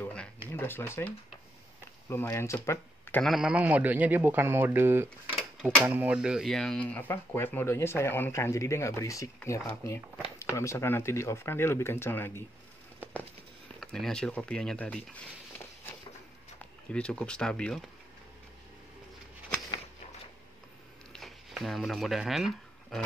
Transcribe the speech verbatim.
Nah, ini udah selesai. Lumayan cepat karena memang modenya dia bukan mode bukan mode yang apa quiet, modenya saya on kan, jadi dia nggak berisik ya aku-nya. Kalau misalkan nanti di off kan dia lebih kencang lagi. Nah, ini hasil kopiannya tadi, jadi cukup stabil. Nah, mudah-mudahan